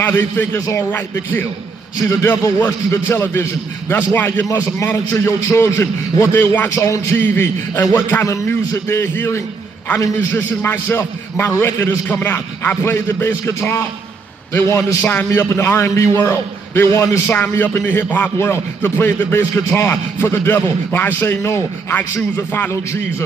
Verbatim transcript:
Why they think it's all right to kill. See, the devil works through the television. That's why you must monitor your children, what they watch on T V and what kind of music they're hearing. I'm a musician myself. My record is coming out. I played the bass guitar. They wanted to sign me up in the R and B world. They wanted to sign me up in the hip-hop world to play the bass guitar for the devil. But I say no. I choose to follow Jesus.